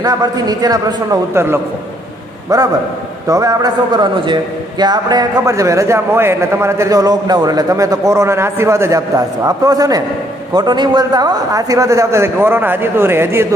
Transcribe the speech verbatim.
એના પરથી નીચેના પ્રશ્નોનો ઉત્તર લખો. બરાબર. તો હવે આપણે શું કરવાનું છે કે આપણે ખબર છે ભાઈ રજામાં હોય એટલે તમારે અત્યારે જો લોકડાઉન એટલે તમે તો કોરોનાના આશીર્વાદ જ આપતા હશો. આપતો હશો ને? ખોટું નહીં બોલતા હો, આશીર્વાદ જ આપતા. કોરોના હજી તું રે, હજી તું